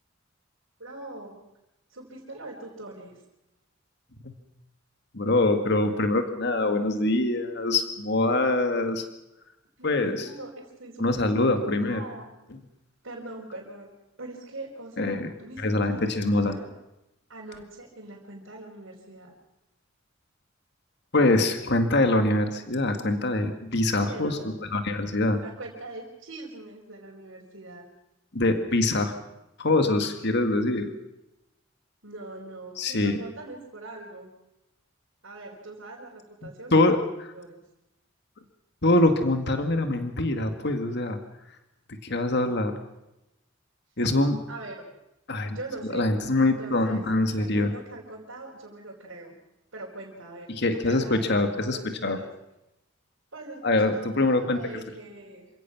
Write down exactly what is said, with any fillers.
Bro, ¿supiste lo de tutores? Bro, pero primero que nada, buenos días, ¿cómo vas? Bien, Pues, pero estoy uno súper saluda primero. preocupada. Perdón, perdón. Pero es que, o sea, Eh, eres ¿tuviste a la gente qué chismosa. pasó anoche en la cuenta de la universidad? Pues, cuenta de la universidad, cuenta de pisajosos de la universidad. La cuenta de chismes de la universidad. De pisajosos, quieres decir. No, no, si nos Sí. notan es por algo. A ver, tú sabes la reputación que Todo, tienen tutores. todo lo que montaron era mentira, pues, o sea, ¿de qué vas a hablar? Eso, A ver, ay, yo no la sé. gente es muy tonta, Entonces, en según serio. lo que han contado, yo me lo creo. Pero cuenta, a ver, ¿Y qué, qué has ¿qué, qué han escuchado? ¿Qué has escuchado? escuchado? Pues he A ver, tú escuchado primero cuenta que pues escuchado. que